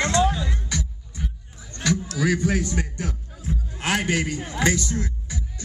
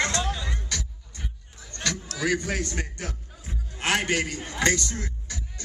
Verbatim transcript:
Replacement done. All right, baby. Make sure.